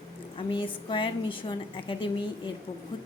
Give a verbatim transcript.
আমি square mission academy এর পক্ষ